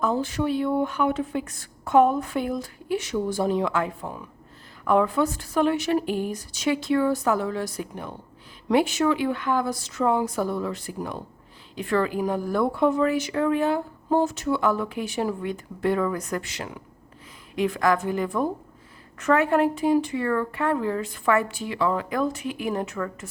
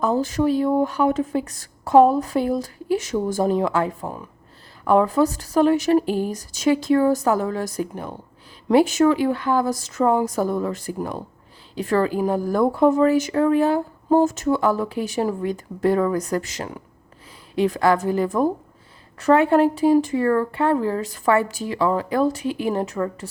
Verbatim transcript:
I'll show you how to fix call failed issues on your iPhone. Our first solution is check your cellular signal. Make sure you have a strong cellular signal. If you're in a low coverage area, move to a location with better reception. If available, try connecting to your carrier's five G or L T E network to